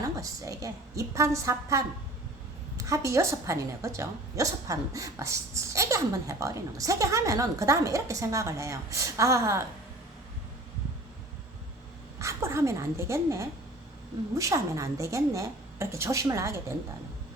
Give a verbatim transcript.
하는 거 세게. 이 판, 사 판, 합이 여섯 판이네, 그죠? 여섯 판 막 세게 한번 해버리는 거. 세게 하면은 그 다음에 이렇게 생각을 해요. 아, 함부로 하면 안 되겠네. 무시하면 안 되겠네. 이렇게 조심을 하게 된다는.